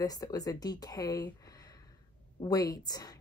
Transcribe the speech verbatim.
this that was a D K weight